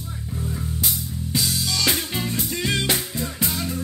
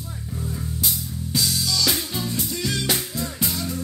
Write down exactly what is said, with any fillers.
(no speech)